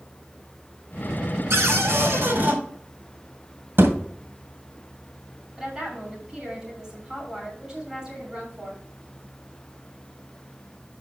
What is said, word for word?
And at that moment, Peter entered with some hot water, which his master had rung for.